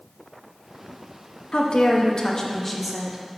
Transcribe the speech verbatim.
"How dare you touch me," she said.